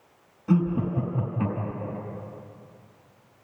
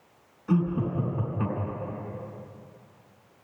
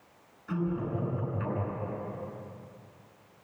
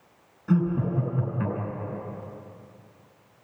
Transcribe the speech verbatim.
(no speech)